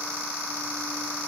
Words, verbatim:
(no speech)